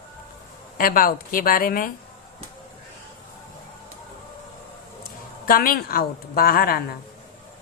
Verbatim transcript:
about के बारे में, कमिंग आउट बाहर आना,